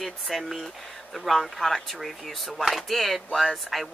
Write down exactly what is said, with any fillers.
did send me the wrong product to review. So what I did was I